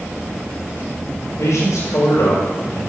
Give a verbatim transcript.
Patients colored up